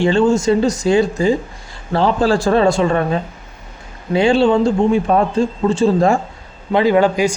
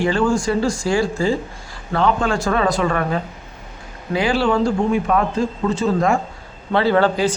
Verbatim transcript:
எழுபது சென்ட்டு சேர்த்து நாற்பது லட்ச ரூபா விலை சொல்கிறாங்க. நேரில் வந்து பூமி பார்த்து பிடிச்சிருந்தா மறுபடியும் விலை பேசி